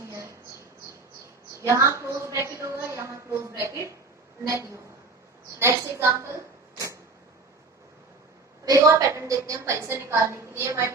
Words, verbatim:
है, यहाँ close bracket होगा, यहाँ क्लोज ब्रैकेट नहीं होगा। नेक्स्ट एग्जांपल, एक और पैटर्न देखते हैं पैसे निकालने के लिए।